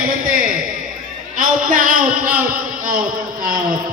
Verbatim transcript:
Out na, out, out, out, out.